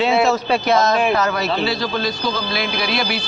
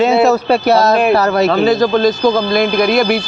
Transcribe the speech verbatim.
उस पर क्या कार्रवाई? हमने जो पुलिस को कंप्लेंट करी है बीच